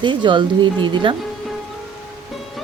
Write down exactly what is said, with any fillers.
দিয়ে জল ধুয়ে দিয়ে দিলাম।